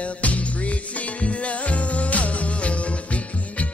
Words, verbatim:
Crazy love.